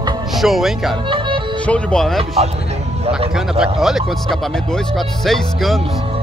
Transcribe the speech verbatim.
Show, hein, cara? Show de bola, né, bicho? Bacana, pra... olha quanto escapamento, dois, quatro, seis canos.